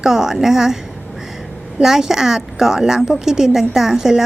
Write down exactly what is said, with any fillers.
ก่อนนะคะล้างสะอาดก่อนล้างพวกขี้ดินต่างๆเสร็จแล้ว